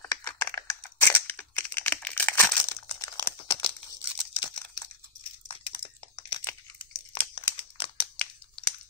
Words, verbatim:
(no speech)